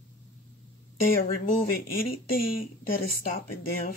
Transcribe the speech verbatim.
They are removing anything that is stopping them